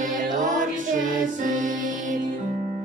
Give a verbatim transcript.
orice zi.